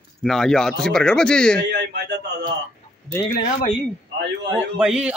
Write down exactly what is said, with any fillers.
ना यार तुसी बर्गर बचे ये देख लेना भाई। आयो आयो भाई।